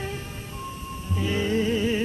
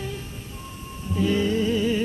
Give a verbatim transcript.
(no speech)